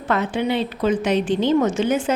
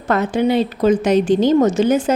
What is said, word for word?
ಪಾತ್ರನ ಇಟ್ಕೊಳ್ತಾ ಇದ್ದೀನಿ. ಮೊದಲನೇ ಸಾರಿ